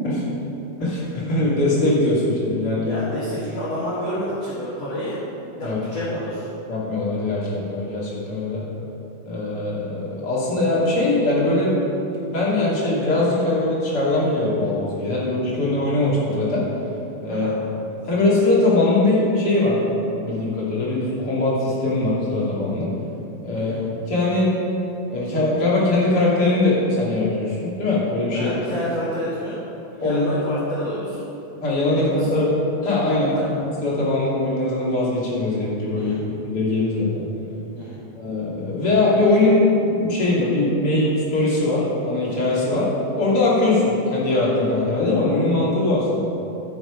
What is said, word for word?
Destek diyorsun şimdi yani. Yani destek, çünkü adamlar görmedikçe böyle parayı ya Evet. tüketmiyorlar. Yapmıyorlar, harcayamıyorlar gerçekten öyle. Ee, aslında ya şey yani böyle ben yani şey birazcık hani böyle dışarıdan biliyorum daha doğrusu. Genelde önceki oyunları oynamamıştım zaten. Hı Ee, hı. hani böyle sıra tabanlı bir şey var bildiğim kadarıyla. Bir combat sistemi var sıra tabanlı. Ee, yani e, ke- galiba kendi karakterini de sen yaratıyorsun değil mi? Öyle bir şey. Evet, kendi karakter ediniyorsun. On, Yanına karakter alıyorsun. ha, yanındaki Yanına sıra ha aynen aynen. Sıra tabanlı bu oyunların zaten vazgeçilmezi gerekiyor. Böyle birileri gelir zaten. hı hı. Ee, veya bir oyunun şey var, bir main story'si var, ana hikayesi var. Orada akıyorsun kendi yarattığın karakterle değil mi? Oyunun mantığı bu aslında.